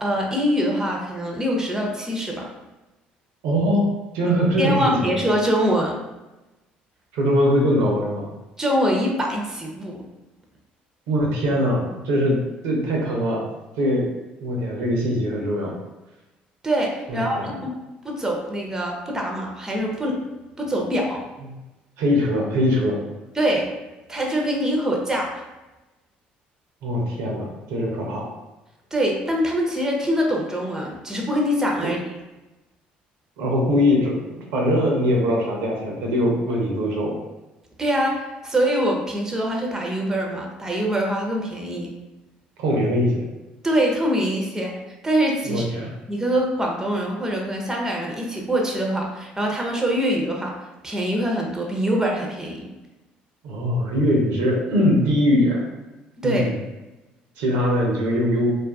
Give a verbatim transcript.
呃，英语的话可能六十到七十吧。你千万别说中文，说中文会更高是吗？中文一百起步。我的天呐，这是这太坑了！这个我天，这个信息很重要。对，然后我的天，不走那个不打码，还是不不走表，黑车黑车，对，他就给你吼价。哦天呐，真是可怕。对，但他们其实听得懂中文，只是不跟你讲而已。然后故意整，反正你也不知道啥价钱，他就问你多少。对呀，所以我平时的话是打 Uber 嘛，打 Uber 的话更便宜。透明一些。对，透明一些。但是其实我天，你跟广东人或者跟香港人一起过去的话，然后他们说粤语的话，便宜会很多，比 Uber 还便宜。哦，粤语是嗯第一语言，嗯，对。其他的你就用 U